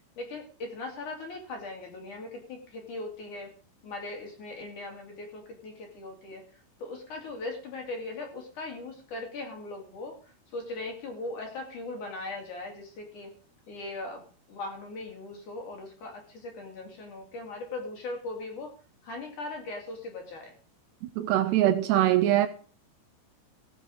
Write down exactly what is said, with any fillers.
लेकिन इतना सारा तो नहीं खा जाएंगे, दुनिया में कितनी खेती होती है, हमारे इसमें इंडिया में भी देख लो कितनी खेती होती है। तो उसका जो वेस्ट मटेरियल है उसका यूज करके हम लोग वो सोच रहे हैं कि वो ऐसा फ्यूल बनाया जाए जिससे कि ये वाहनों में यूज हो और उसका अच्छे से कंजम्पशन हो, कि हमारे प्रदूषण को भी वो हानिकारक गैसों से बचाए। तो काफी अच्छा आइडिया है।